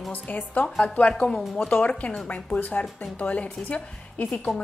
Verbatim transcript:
Esto va a actuar como un motor que nos va a impulsar en todo el ejercicio, y si comemos